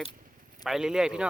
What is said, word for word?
ไปเรื่อยๆพี่น้อง